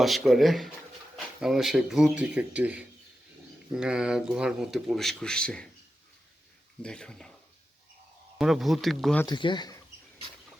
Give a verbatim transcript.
বাস করে। আমরা সেই ভৌতিক একটি গুহার মধ্যে প্রবেশ করছি। দেখুন, আমরা ভৌতিক গুহা থেকে